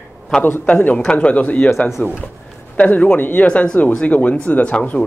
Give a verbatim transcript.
它都是，但是我们看出来都是一二三四五嘛。但是如果你一二三四五是一个文字的常数，